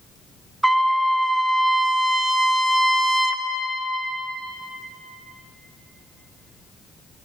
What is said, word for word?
(no speech)